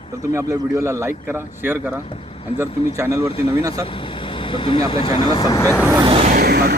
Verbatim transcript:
तर तुम्ही आपल्या व्हिडिओला लाईक करा, शेअर करा आणि जर तुम्ही चॅनलवरती नवीन असाल तर तुम्ही आपल्या चॅनलला सबस्क्राईब करा.